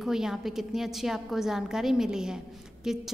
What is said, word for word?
देखो यहाँ पे कितनी अच्छी आपको जानकारी मिली है कि